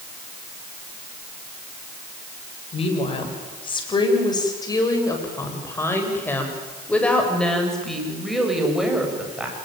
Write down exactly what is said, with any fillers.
Meanwhile, spring was stealing upon Pine Camp without Nan's being really aware of the fact.